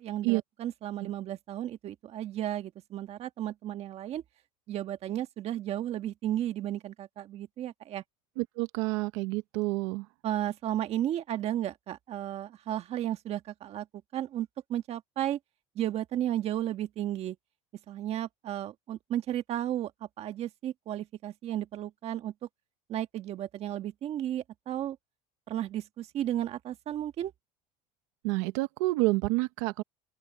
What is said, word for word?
yang Iya, dilakukan selama mmm. lima belas tahun itu-itu aja gitu, sementara teman-teman yang lain jabatannya sudah jauh lebih tinggi dibandingkan Kakak, begitu ya, Kak, ya? Betul, Kak, kayak gitu. Eee, selama ini ada nggak, Kak, eee, hal-hal yang sudah Kakak lakukan untuk mencapai jabatan yang jauh lebih tinggi? Misalnya, eee, un mencari tahu apa aja sih kualifikasi yang diperlukan untuk naik ke jabatan yang lebih tinggi atau pernah diskusi dengan atasan mungkin? Nah, itu aku belum pernah, Kak, kal